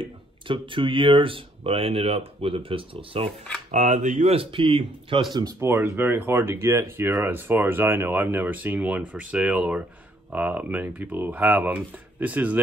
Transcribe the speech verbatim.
Took two years, but I ended up with a pistol. So uh, the U S P Custom Sport is very hard to get here, as far as I know. I've never seen one for sale, or uh, many people who have them. This is